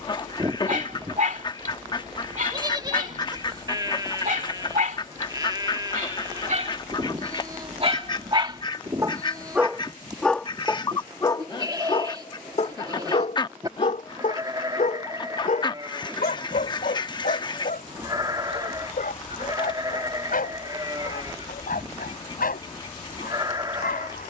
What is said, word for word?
(no speech)